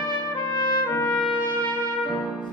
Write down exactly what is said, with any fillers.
(no speech)